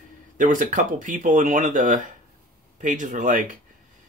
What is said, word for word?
there was a couple people in one of the pages were like,